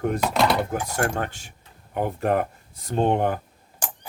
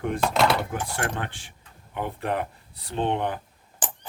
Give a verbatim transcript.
because I've got so much of the smaller